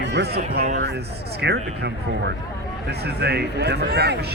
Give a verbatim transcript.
whistleblower is scared to come forward. This is a Democrat machine.